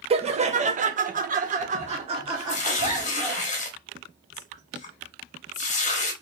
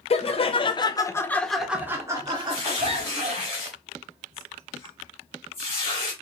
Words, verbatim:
(no speech)